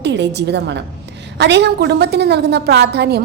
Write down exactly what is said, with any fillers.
കുട്ടിയുടെ ജീവിതമാണ്. അദ്ദേഹം കുടുംബത്തിന് നൽകുന്ന പ്രാധാന്യം